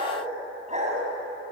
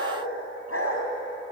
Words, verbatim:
(no speech)